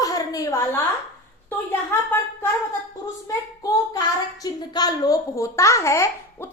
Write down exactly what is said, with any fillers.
हरने वाला, तो यहाँ पर कर्म तत्पुरुष में को कारक चिन्ह का लोप होता है।